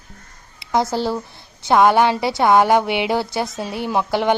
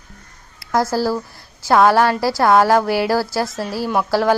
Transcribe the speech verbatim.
అసలు చాలా అంటే చాలా వేడి వచ్చేస్తుంది ఈ మొక్కల వల్ల.